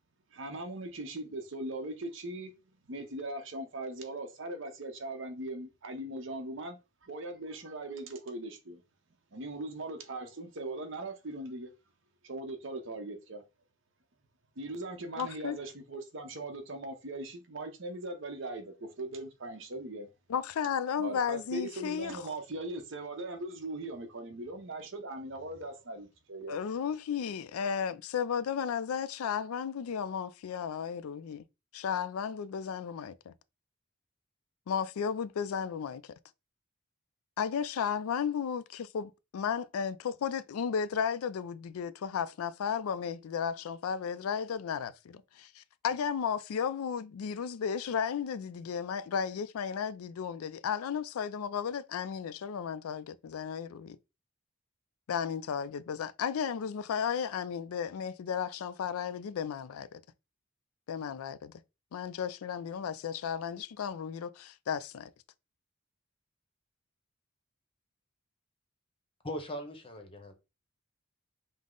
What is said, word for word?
هممون رو کشید به سلابه که چی؟ مهدی درخشان فرزارا سر وصیت شهروندی علی مژان رومن باید بهشون رای بدید بکنیدش بیرون. یعنی اون روز ما رو ترسون، سوادا نرفت بیرون دیگه، شما دوتا رو تارگت کرد. دیروز هم که من هی ازش میپرسیدم شما دوتا مافیاییشید مایک نمیزد ولی رای داد، گفت برید پنج تا دیگه. آخه الان وظیفه مافیایی سواده امروز روحی رو میکنیم بیرون، نشد امین آقا رو دست ندید. روحی سواده به نظر شهروند بود یا مافیا؟ های روحی شهروند بود بزن رو مایکت، مافیا بود بزن رو مایکت. اگه شهروند بود که خب من تو خودت اون بهت رأی داده بود دیگه، تو هفت نفر با مهدی درخشانفر بهت رأی داد نرفتی رو. اگر مافیا بود دیروز بهش رأی میدادی دیگه، من رأی یک مگه ندادی دو میدادی. الانم ساید مقابلت امینه، چرا به من تارگت میزنی آقای روحی؟ به امین تارگت بزن. اگه امروز میخوای آقای امین به مهدی درخشانفر رأی بدی به من رأی بده، به من رأی بده، من جاش میرم بیرون وصیت شهروندیش میکنم، روحی رو دست ندید. خوشحال میشم اگه نه